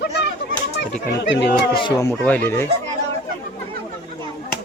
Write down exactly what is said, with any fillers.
या ठिकाणी पिंडीवरती शिवा मूठ वाहिलेले आहे.